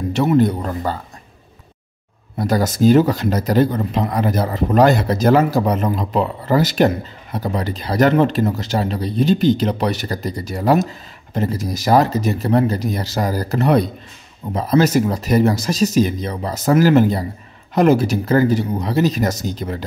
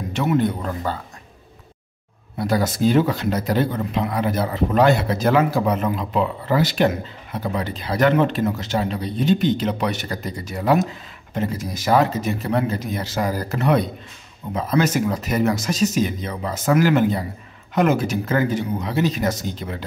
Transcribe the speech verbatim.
jong ni urang ba antaka skiru ka khandai tarik urang phang arajar arpulai haka jalang ka ba long hapo rangsken haka ba di hajar ngot kinong ka chan ke U D P kila poi sekate ke jalang apa ke jing shar ke jing keman ga di har sare kanhoi uba amesing la ther yang sasisi ya uba samleman yang halo ke jing kran ke jing u hagani khina ski ke